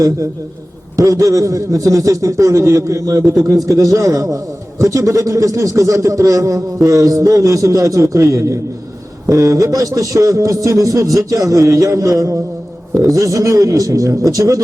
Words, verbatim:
правдивих націоналістичних поглядів, якою має бути українська держава, хотів би декілька слів сказати про змовну ситуацію в Україні. Ви бачите, що Конституційний суд затягує явно зрозуміле рішення. Очевидно,